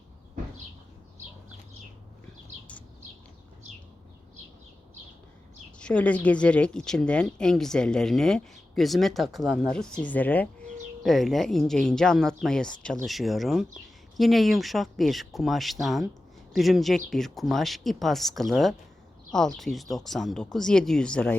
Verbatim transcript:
Şöyle gezerek içinden en güzellerini, gözüme takılanları sizlere böyle ince ince anlatmaya çalışıyorum. Yine yumuşak bir kumaştan, bürümcek bir kumaş, ip askılı, altı yüz doksan dokuz yedi yüz liraya